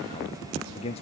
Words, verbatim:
against